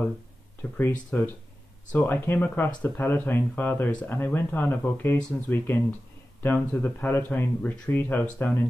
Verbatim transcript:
to priesthood. So I came across the Palatine Fathers, and I went on a vocations weekend down to the Palatine Retreat House down in